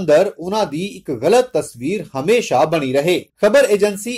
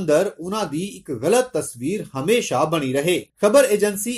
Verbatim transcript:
ਅੰਦਰ ਉਹਨਾਂ ਦੀ ਇੱਕ ਗਲਤ ਤਸਵੀਰ ਹਮੇਸ਼ਾ ਬਣੀ ਰਹੇ। ਖਬਰ ਏਜੰਸੀ